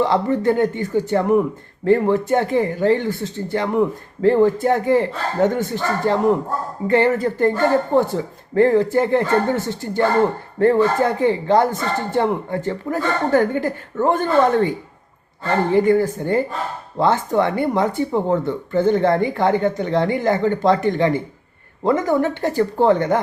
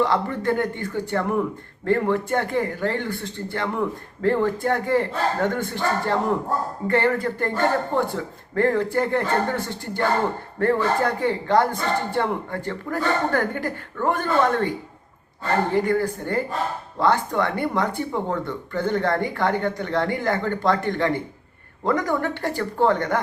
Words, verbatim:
అభివృద్ధి అనేది తీసుకొచ్చాము, మేము వచ్చాకే రైళ్లు సృష్టించాము, మేము వచ్చాకే నదులు సృష్టించాము, ఇంకా ఏమైనా చెప్తే ఇంకా చెప్పుకోవచ్చు, మేము వచ్చాకే చంద్రుడు సృష్టించాము, మేము వచ్చాకే గాలి సృష్టించాము అని చెప్పుకునే చెప్పుకుంటారు. ఎందుకంటే రోజులు వాళ్ళవి. కానీ ఏదేమైనా సరే వాస్తవాన్ని మర్చిపోకూడదు. ప్రజలు కానీ, కార్యకర్తలు కానీ, లేకపోతే పార్టీలు కానీ ఉన్నది ఉన్నట్టుగా చెప్పుకోవాలి కదా.